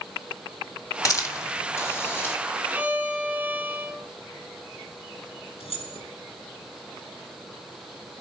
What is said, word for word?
(no speech)